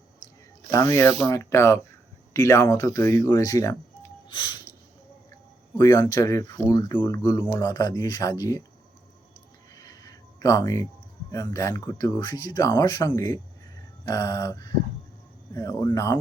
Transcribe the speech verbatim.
তা আমি এরকম একটা টিলা মতো তৈরি করেছিলাম, ওই অঞ্চলের ফুল টুল গুলমলতা দিয়ে সাজিয়ে। তো আমি ধ্যান করতে বসেছি, তো আমার সঙ্গে ওর নাম